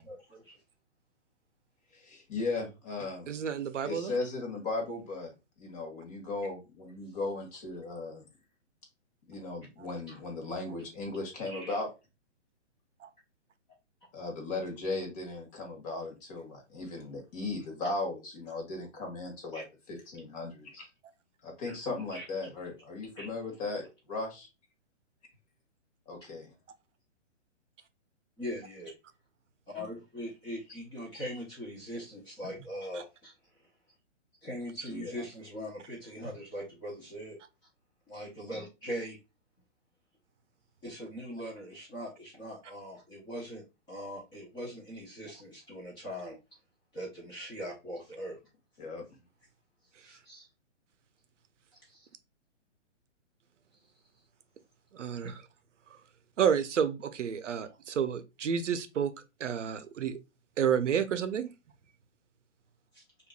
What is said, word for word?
Yeah. Uh, Isn't that in the Bible? It though? says it in the Bible, but you know, when you go when you go into uh, you know, when when the language English came about, uh, the letter J, it didn't come about until like even the E, the vowels, you know, it didn't come in until like the fifteen hundreds. I think something like that. Are Are you familiar with that, Rosh? Okay. Yeah, yeah. Uh, it, it, it you know, came into existence like uh came into yeah. existence around the fifteen hundreds, like the brother said. Like the letter J, it's a new letter. It's not. It's not. Um, it wasn't. Uh, it wasn't in existence during the time that the Mashiach walked the earth. Yeah. Uh, all right. So okay. Uh, so Jesus spoke uh, what do you, Aramaic or something?